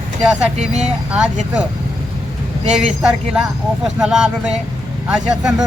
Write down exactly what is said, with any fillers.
त्यासाठी मी आज इथं तेवीस तारखेला उपोषणाला आलेलो आहे. अशा संदर्भात